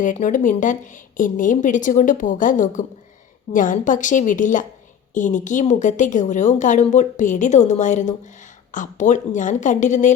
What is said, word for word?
ചേട്ടനോട് മിണ്ടാൻ എന്നെയും പിടിച്ചുകൊണ്ട് പോകാൻ നോക്കും. ഞാൻ പക്ഷേ വിടില്ല. എനിക്ക് ഈ മുഖത്തെ ഗൗരവം കാണുമ്പോൾ പേടി തോന്നുമായിരുന്നു. അപ്പോൾ ഞാൻ കണ്ടിരുന്നതിൽ